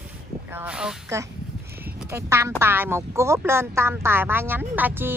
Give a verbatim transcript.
Rồi ok. Cây tam tài một cốt lên, tam tài ba nhánh ba chi.